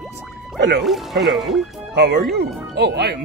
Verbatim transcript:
Hello, hello. How are you? Oh, I am